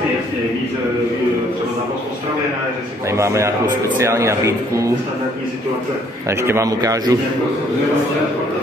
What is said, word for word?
Tady máme nějakou speciální nabídku a ještě vám ukážu